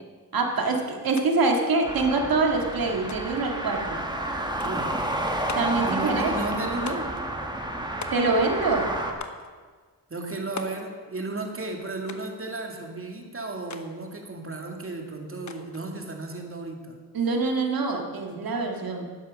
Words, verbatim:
Apa- es que, es que, ¿sabes qué? Tengo todos los plays, del uno al cuatro. También si ¿De quieres, dónde el uno? te lo vendo. Tengo que irlo a ver. ¿Y el uno qué? ¿Pero el uno es de la versión viejita o uno que compraron que de pronto no es que están haciendo ahorita? No, no, no, no, es la versión